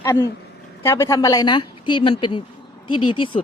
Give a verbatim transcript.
อันจะเอาไปทำอะไรนะที่มันเป็นที่ดีที่สุด